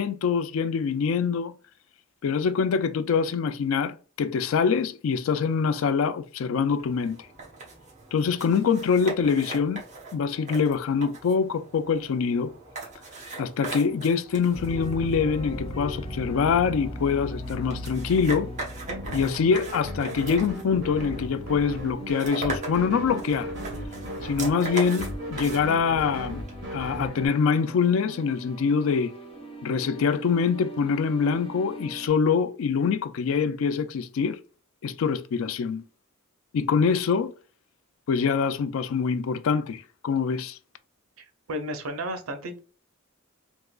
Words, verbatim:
yendo y viniendo, pero haz de cuenta que tú te vas a imaginar que te sales y estás en una sala observando tu mente. Entonces, con un control de televisión vas a irle bajando poco a poco el sonido hasta que ya esté en un sonido muy leve en el que puedas observar y puedas estar más tranquilo, y así hasta que llegue un punto en el que ya puedes bloquear esos, bueno, no bloquear, sino más bien llegar a, a, a tener mindfulness en el sentido de resetear tu mente, ponerla en blanco y solo, y lo único que ya empieza a existir es tu respiración. Y con eso, pues ya das un paso muy importante. ¿Cómo ves? Pues me suena bastante